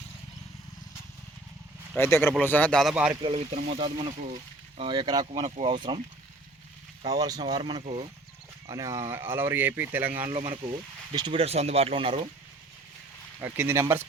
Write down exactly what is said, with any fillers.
రైతు ఎకరా ప్రోత్సాహం దాదాపు ఆరు కిలోల విత్తనం మోతాదు మనకు ఎకరాకు మనకు అవసరం. కావాల్సిన వారు మనకు ఆల్ ఓవర్ ఏపీ తెలంగాణలో మనకు డిస్ట్రిబ్యూటర్స్ అందుబాటులో ఉన్నారు. కింది నెంబర్స్